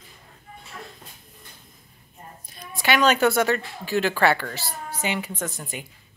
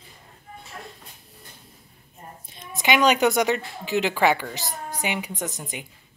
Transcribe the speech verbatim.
It's kind of like those other Gouda crackers. Same consistency.